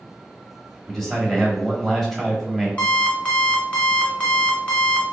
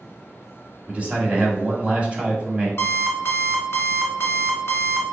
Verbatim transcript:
We decided to have one last try for May.